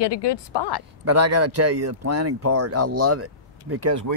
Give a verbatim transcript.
get a good spot. But I got to tell you, the planting part, I love it because we